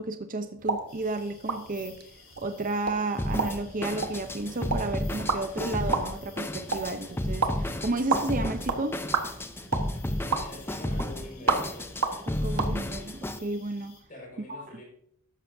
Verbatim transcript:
que escuchaste tú y darle como que otra analogía a lo que ya pienso para ver como que otro lado, ¿no? Otra perspectiva. Entonces, ¿cómo dices que se llama el chico? Ok, bueno. Te recomiendo su libro.